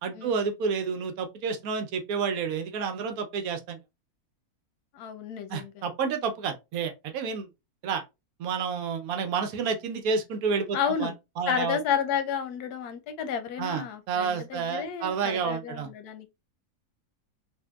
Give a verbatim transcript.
అడ్డు, హ్మ్. అదుపు లేదు. నువ్వు తప్పు చేస్తున్నావు అని చెప్పేవాడు లేడు. ఎందుకంటే అందరం తప్పే చేస్తాం. అవును. నిజంగానే. తప్పంటే తప్పు కాదు. ఏ అంటే మీన్ ఇలా మనం మనకి మనసుకి నచ్చింది చేసుకుంటూ వెళ్ళిపోతాం. అవును. మన మనల్ని సరదా ఎవరు సరదాగా ఉండడం అంతే కదా! ఆ! ఎవరైనా చాలా ఫ్రెండ్ స దగ్గరే సరదాగా సరదాగా ఉండడం. ఉండడానికి.